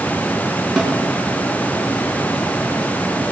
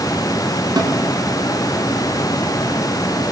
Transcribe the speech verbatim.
(no speech)